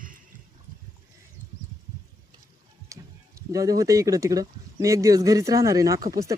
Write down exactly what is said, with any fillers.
जाऊ दे, होतं इकडं तिकडं. मी एक दिवस घरीच राहणार आहे ना, अख्खं पुस्तक